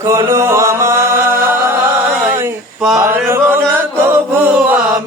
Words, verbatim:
খোলো আমায়, পারবো না তবু